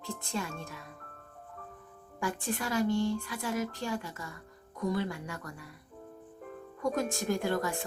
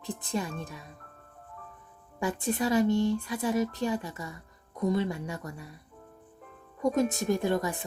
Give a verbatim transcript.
빛이 아니라 마치 사람이 사자를 피하다가 곰을 만나거나 혹은 집에 들어가서